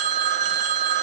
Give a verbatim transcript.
(no speech)